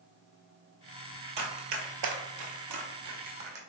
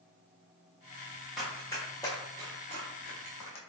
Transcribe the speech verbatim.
(no speech)